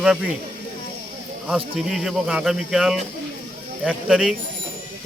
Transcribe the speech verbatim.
ব্যাপী আজ তিরিশ এবং আগামীকাল এক তারিখ